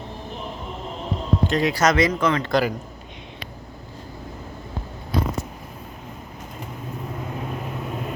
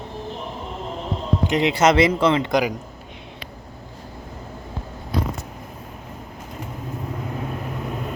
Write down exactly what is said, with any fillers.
কে কে খাবেন কমেন্ট করেন।